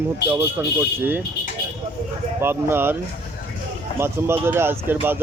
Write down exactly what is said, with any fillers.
মুহূর্তে অবস্থান করছি পাবনার মাছুম বাজারে। আজকের বাজার